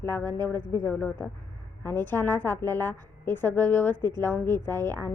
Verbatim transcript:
लागण तेवढंच भिजवलं होतं. आणि छान असं आपल्याला हे सगळं व्यवस्थित लावून घ्यायचं आहे. आणि